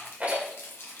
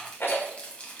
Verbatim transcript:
(no speech)